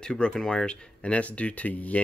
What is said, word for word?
two broken wires, and that's due to yank